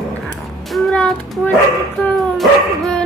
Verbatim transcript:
Murat, kurczę,